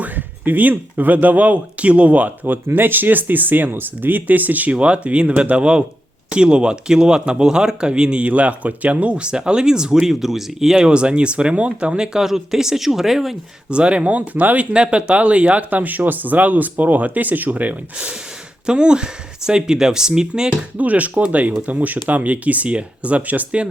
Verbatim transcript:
він видавав кіловат. От не чистий синус. дві тисячі ватт він видавав кіловат. Кіловатна болгарка, він її легко тягнувся, але він згорів, друзі. І я його заніс в ремонт, а вони кажуть, тисячу гривень за ремонт. Навіть не питали, як там щось, зразу з порога, тисячу гривень. Тому цей піде в смітник. Дуже шкода його, тому що там якісь є запчастини.